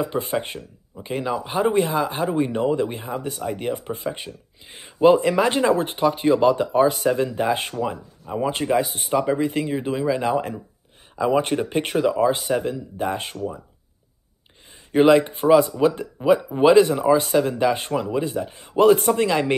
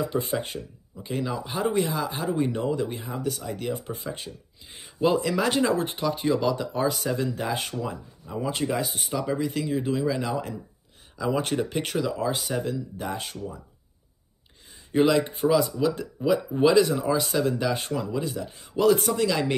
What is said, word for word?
of perfection. Okay, now how do we have how do we know that we have this idea of perfection? Well, imagine I were to talk to you about the R seven dash one. I want you guys to stop everything you're doing right now and I want you to picture the R seven dash one. You're like, Faraz, what what what is an R seven dash one? What is that? Well, it's something I made.